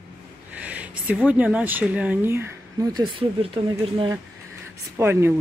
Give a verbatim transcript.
Сегодня начали они, ну это супер-то, наверное, спальни.